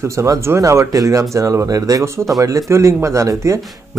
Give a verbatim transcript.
डिस्क्रिप्सनमा join our Telegram channel भनेर दिएको छु तपाईहरुले त्यो लिंकमा जाने बित्तिकै